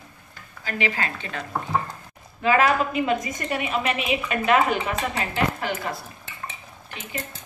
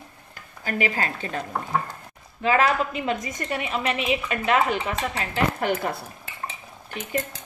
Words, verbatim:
अंडे फेंट के डालूंगी। गाढ़ा आप अपनी मर्जी से करें। अब मैंने एक अंडा हल्का सा फेंटा है, हल्का सा, ठीक है।